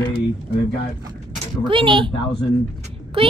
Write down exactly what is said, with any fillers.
They, they've got over two hundred thousand